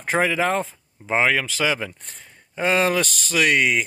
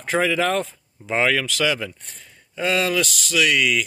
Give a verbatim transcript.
Traded Off, Volume seven. Uh, let's see.